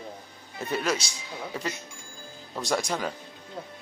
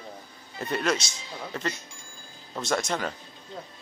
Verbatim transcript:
Yeah. If it looks, Hello. if it, oh, was that a tenner? Yeah.